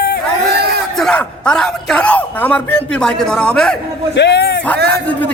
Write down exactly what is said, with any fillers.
আমার বিএনপির ভাইকে ধরা হবে।